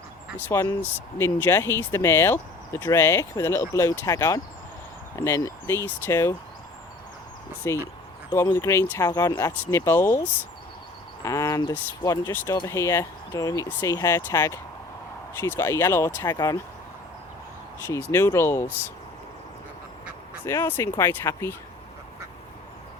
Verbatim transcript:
This one's Ninja, he's the male, the drake, with a little blue tag on. And then these two, you see, the one with the green tag on, that's Nibbles. And this one just over here, I don't know if you can see her tag, she's got a yellow tag on. She's Noodles. So they all seem quite happy.